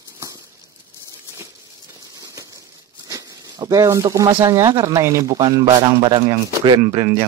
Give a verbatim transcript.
Oke, untuk kemasannya karena ini bukan barang-barang yang brand-brand yang